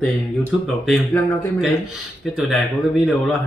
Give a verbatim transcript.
tiền YouTube đầu tiên, lần đầu tiên mình cái cái tựa đề của cái video đó